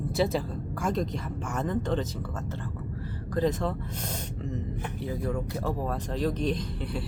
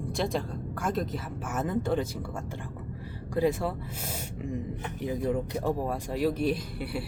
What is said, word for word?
진짜 가격이 한 반은 떨어진 것 같더라고. 그래서 음, 여기 이렇게 업어와서 여기